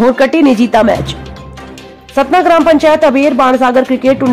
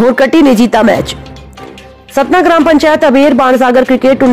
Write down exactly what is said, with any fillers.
होरकटी ने जीता मैच। सतना ग्राम पंचायत अबेर बाणसागर क्रिकेट